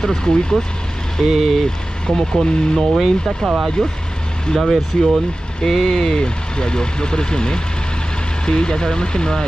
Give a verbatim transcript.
metros cúbicos, eh, como con noventa caballos. La versión, eh, ya yo lo presioné, sí, ya sabemos que no hay.